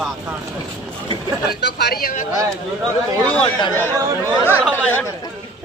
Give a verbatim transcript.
તો ફરી હવે